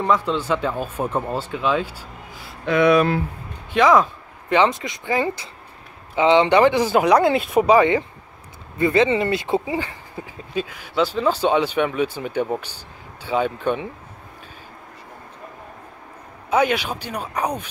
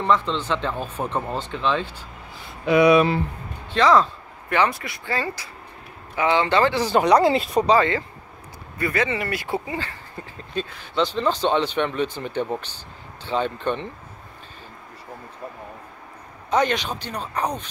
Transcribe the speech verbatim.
gemacht und das hat ja auch vollkommen ausgereicht. Ähm, ja, wir haben es gesprengt. Ähm, damit ist es noch lange nicht vorbei. Wir werden nämlich gucken, was wir noch so alles für einen Blödsinn mit der Box treiben können. Ah, ihr schraubt die noch auf.